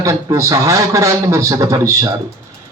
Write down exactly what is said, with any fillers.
సహాయకురాలను మీరు సిద్ధపరిచారు.